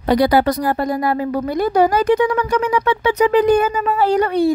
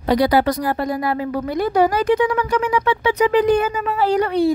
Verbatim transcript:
Pagkatapos nga pala namin bumili doon, ay dito naman kami napadpad sa bilihan ng mga ilo-ilo.